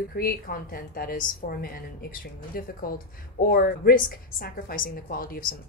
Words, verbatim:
create content that is for men and extremely difficult, or risk sacrificing the quality of some